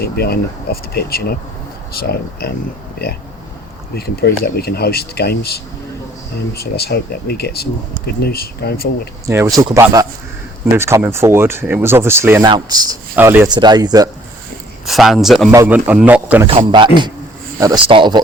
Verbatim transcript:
behind the, off the pitch, you know. So um, yeah, we can prove that we can host games. Um, so let's hope that we get some good news going forward. Yeah, we'll talk about that news coming forward. It was obviously announced earlier today that fans at the moment are not going to come back at the start of